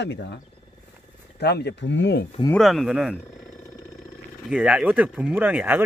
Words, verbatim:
합니다. 다음 이제 분무. 분무라는 거는 이게 야, 요때 분무라는 게 약을